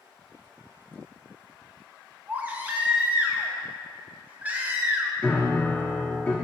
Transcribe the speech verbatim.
(no speech)